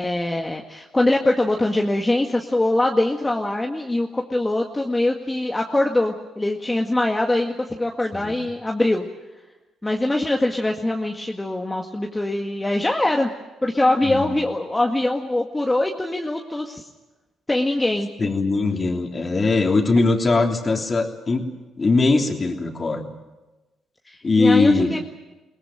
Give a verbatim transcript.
É, quando ele apertou o botão de emergência, soou lá dentro o alarme e o copiloto meio que acordou. Ele tinha desmaiado, aí ele conseguiu acordar e abriu. Mas imagina se ele tivesse realmente tido um mal súbito e aí já era. Porque o avião, o avião voou por oito minutos sem ninguém. Sem ninguém. É, oito minutos é uma distância imensa que ele percorre. E, e aí eu fiquei...